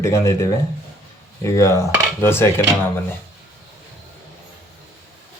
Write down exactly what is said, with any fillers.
ಇಟ್ಕೊಂಡಿದ್ದೀವಿ. ಈಗ ದೋಸೆ ಹಾಕೋಣ ಬನ್ನಿ.